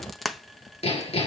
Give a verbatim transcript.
(no speech)